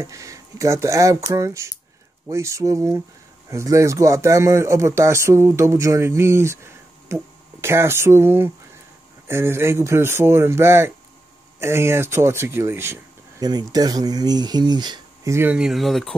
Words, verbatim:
He got the ab crunch, waist swivel. His legs go out that much. Upper thigh swivel, double jointed knees, calf swivel, and his ankle pivots forward and back. And he has toe articulation. And he definitely need he needs he's gonna need another core.